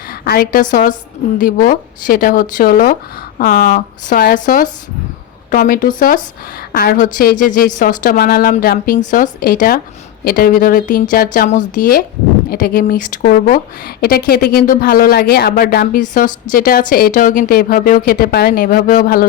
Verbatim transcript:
আরেকটা সস দিব, সেটা হচ্ছে হলো সয়া সস, টমেটো সস, আর হচ্ছে এই যে যেই সসটা বানালাম ডাম্পিং সস, এটা এটার ভিতরে তিন চার চামচ দিয়ে এটাকে মিক্সড করব। এটা খেতে কিন্তু ভালো লাগে। আবার ডাম্পিং সস যেটা আছে এটাও কিন্তু এভাবেও খেতে পারেন, এভাবেও ভালো